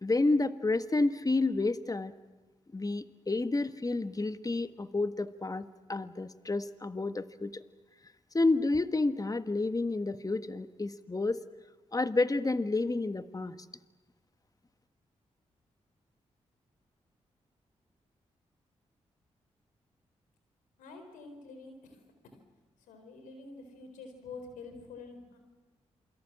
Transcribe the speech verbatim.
When the present feel wasted, we either feel guilty about the past or the stress about the future. So, do you think that living in the future is worse or better than living in the past? I think living, sorry, living in the future is both helpful and